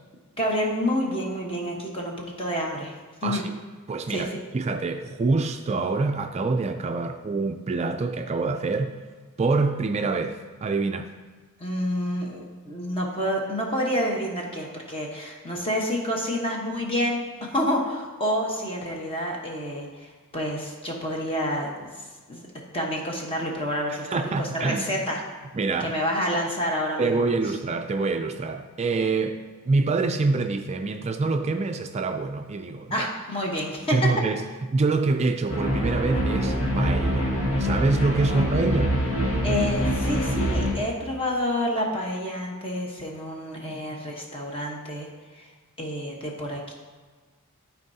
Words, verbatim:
Cabrían muy bien, muy bien aquí con un poquito de hambre. ¿Ah, sí? Pues Sí, mira, sí. fíjate, justo ahora acabo de acabar un plato que acabo de hacer por primera vez. Adivina. Mm, no puedo- no podría adivinar qué, porque no sé si cocinas muy bien o si en realidad, eh, pues yo podría s- s- también cocinarlo y probar a ver si está rico esa receta que me Mira, vas a lanzar ahora te mismo. voy a ilustrar, te voy a ilustrar. Eh, mi padre siempre dice, mientras no lo quemes, estará bueno. Y digo, ya. Ah, muy bien. Entonces, yo lo que he hecho por primera vez es paella. ¿Sabes lo que es la paella? Eh, sí, sí, he probado la paella antes en un eh, restaurante eh, de por aquí.